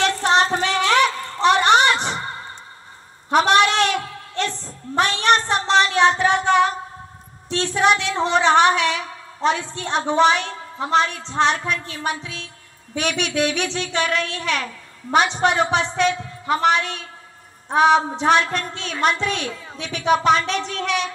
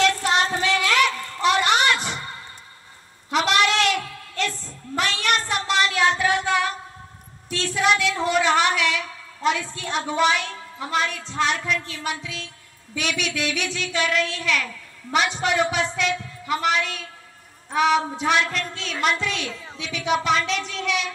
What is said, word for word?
साथ में है। और आज हमारे इस मैया सम्मान यात्रा का तीसरा दिन हो रहा है और इसकी अगुवाई हमारी झारखंड की मंत्री बेबी देवी जी कर रही हैं। मंच पर उपस्थित हमारी झारखंड की मंत्री दीपिका पांडे जी हैं।